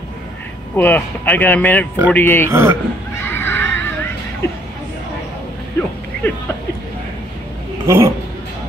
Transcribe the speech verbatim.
Well, I got a minute forty-eight. You okay?